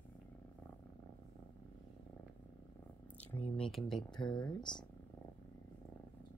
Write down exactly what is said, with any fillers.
Are you making big purrs?